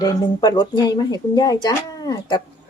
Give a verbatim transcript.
เดี๋ยวหนึ่งปลาลดใหญ่มาให้คุณยายจ้ากับ